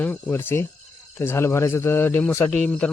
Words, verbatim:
वरचे तर झालं भरायचं. तर डेमोसाठी मित्रांनो